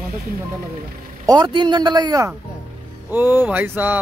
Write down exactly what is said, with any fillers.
तीन घंटा लगेगा और तीन घंटा लगेगा। ओ भाई साहब